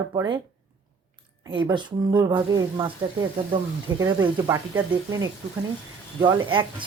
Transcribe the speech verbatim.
তারপরে এইবার সুন্দরভাবে এই মাছটাকে একদম ঢেকে দেবো। এই যে বাটিটা দেখলেন একটুখানি জল এক